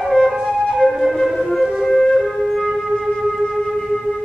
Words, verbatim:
(no speech)